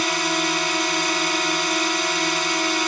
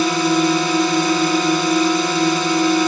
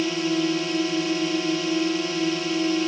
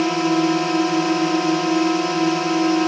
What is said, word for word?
(no speech)